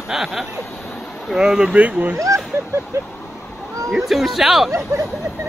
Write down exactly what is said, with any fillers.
Oh, the big one. You're too short.